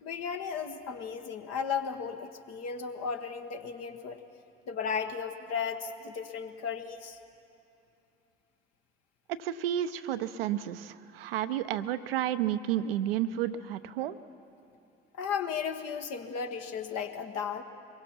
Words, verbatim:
Biryani is amazing. I love the whole experience of ordering the Indian food, the variety of breads, the different curries. It's a feast for the senses. Have you ever tried making Indian food at home? I have made a few simpler dishes like a dal.